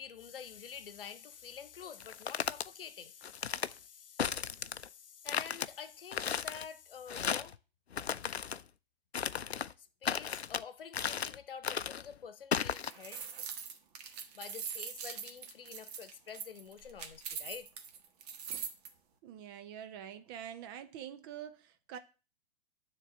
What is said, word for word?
Rooms are usually designed to feel enclosed but not suffocating. And I think that uh, you know, space uh, offering safety without pressure to the person feels held by the space while being free enough to express their emotion honestly, right? Yeah, you're right. And I think uh,